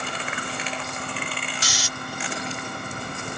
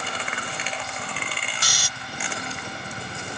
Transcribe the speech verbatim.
(no speech)